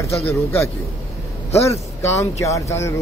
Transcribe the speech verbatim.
चार साल रोका क्यों? हर काम चार साल